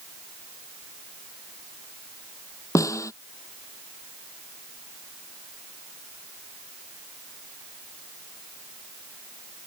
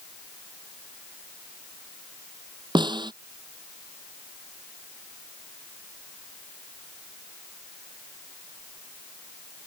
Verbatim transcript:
(no speech)